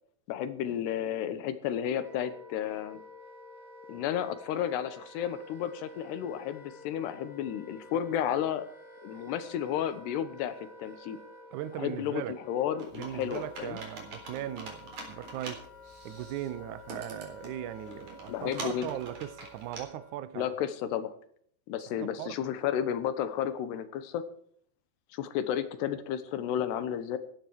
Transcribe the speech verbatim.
بحب ال- الحتة اللي هي بتاعت آه، ان انا اتفرج على شخصية مكتوبة بشكل حلو. احب السينما، احب ال- الفرجة على الممثل وهو بيبدع في التمثيل. طب انت احب بالنسبه لغة لك الحوار بالنسبه الحلوة، لك فاهم. آه، باتمان دارك نايت الجزئين، آه، ايه يعني؟ ابطال بحبه خارقه جدا. ولا قصه؟ طب ما بطل خارق لا، يعني. قصة طبعا. بس بطل بس خارق. شوف الفرق بين بطل خارق وبين القصة. شوف كده طريقة كتابة كريستوفر نولان عاملة ازاي.